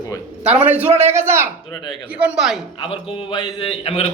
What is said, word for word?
তার মানে জোড়াটা এক হাজার কি কোন ভাই আবার কবো ভাই যে